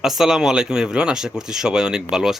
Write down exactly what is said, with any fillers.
আসসালামু আলাইকুম এভরিওয়ান, আশা করছি সবাই অনেক ভালো আছেন।